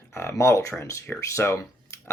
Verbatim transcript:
uh, model trends here. So